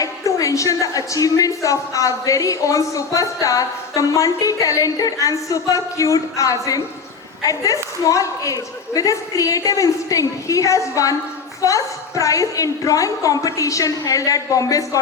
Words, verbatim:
to ensure the achievements of our very own superstar, the multi-talented and super cute Azim. At this small age, with his creative instinct, he has won first prize in drawing competition held at Bombay Scotland.